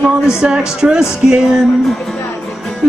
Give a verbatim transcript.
all this extra skin.